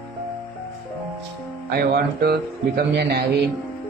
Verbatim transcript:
I want to become a Navy